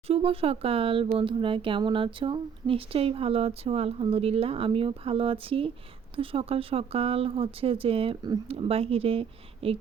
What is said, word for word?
শুভ সকাল বন্ধুরা, কেমন আছো? নিশ্চয়ই ভালো আছো। আলহামদুলিল্লাহ আমিও ভালো আছি। তো সকাল সকাল হচ্ছে যে বাহিরে